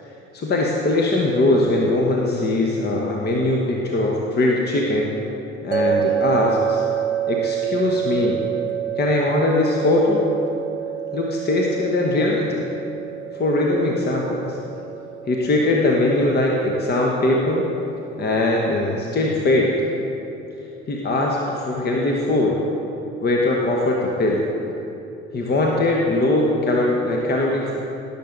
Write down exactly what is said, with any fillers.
So the escalation grows when Mohan sees uh, a menu picture of grilled chicken and asks, "Excuse me, can I order this photo? Looks tastier than reality." For rhythm examples, he treated the menu like exam paper and uh, still failed. He asked for healthy food. Waiter offered the bill. He wanted low calor- uh, calorie food.